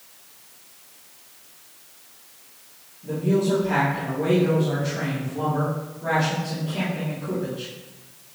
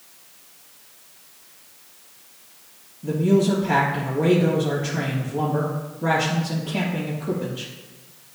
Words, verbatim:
The mules are packed and away goes our train of lumber, rations, and camping equipage.